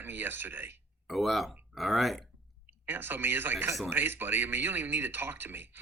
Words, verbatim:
me yesterday. Oh, wow. All right. Yeah, so I mean, it's like Excellent. cut and paste, buddy. I mean, you don't even need to talk to me.